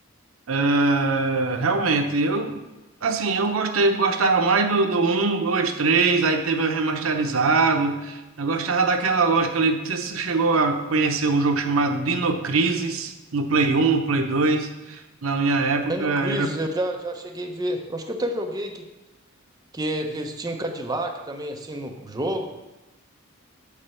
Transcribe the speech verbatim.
Ah, realmente, eu assim, eu gostei, gostava mais do, do um, dois, três, aí teve o remasterizado. Eu gostava daquela lógica ali, não sei se você chegou a conhecer um jogo chamado Dino Crisis no Play um, Play dois. Na minha época Dino Crisis, era. eu já, já cheguei a ver. Acho que eu até joguei que, que eles tinham um Cadillac também, assim, no jogo.